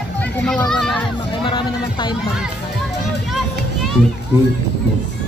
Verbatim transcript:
Kung mawawala naman ako, marami naman tayong balik.